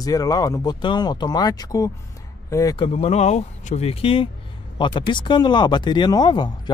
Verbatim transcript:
Lá, ó, no botão automático, é, câmbio manual. Deixa eu ver aqui. Ó, tá piscando lá, ó, bateria nova, ó. Já